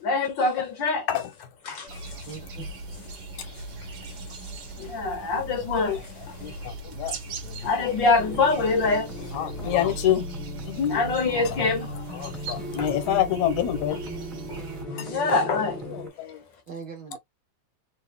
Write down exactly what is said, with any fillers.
Let him talk in the trap. Yeah, I just want to. I just be having fun with his ass. Yeah, me too. I know he is, Kim. Hey, it's not like we're gonna give him, bro. Yeah, right.